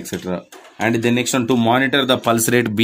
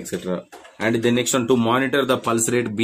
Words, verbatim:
et cetera. And the next one, to monitor the pulse rate,